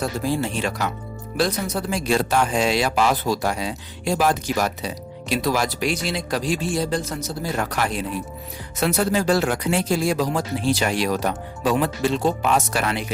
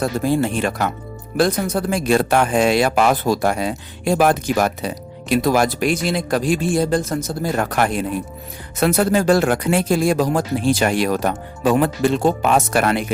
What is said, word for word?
संसद में नहीं रखा। बिल संसद में गिरता है या पास होता है यह बाद की बात है, किंतु वाजपेयी जी ने कभी भी यह बिल संसद में रखा ही नहीं। संसद में बिल रखने के लिए बहुमत नहीं चाहिए होता, बहुमत बिल को पास कराने के